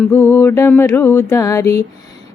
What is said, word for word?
Shambhu ડમરુધારી